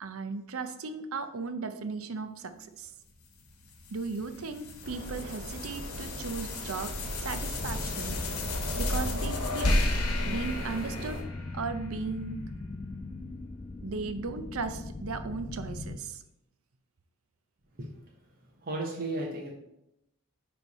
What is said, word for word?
and trusting our own definition of success. Do you think people hesitate to choose job satisfaction because they fear being understood or being they don't trust their own choices? Honestly, I think